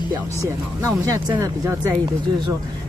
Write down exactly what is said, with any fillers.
表现哦。那我们现在真的比较在意的就是说，